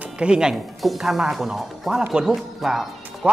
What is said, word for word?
cái hình ảnh cụm camera của nó quá là cuốn hút và